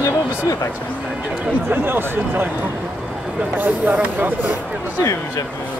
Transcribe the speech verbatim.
Nie byłoby słychać. Nie oszczędzają. Zdziwiłbym się.